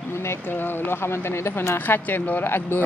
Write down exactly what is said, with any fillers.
mu nekk loo xamante ne defe naa xàccee ndoor ak dóor